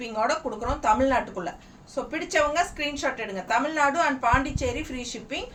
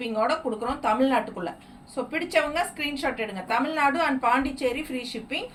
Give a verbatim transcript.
ஷிப்பிங்கோட கொடுக்குறோம் தமிழ்நாட்டுக்குள்ளே. ஸோ பிடிச்சவங்க ஸ்க்ரீன்ஷாட் எடுங்க. Tamil Nadu and Pondicherry free shipping.